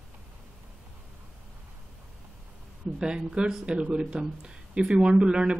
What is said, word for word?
Banker's algorithm. If you want to learn about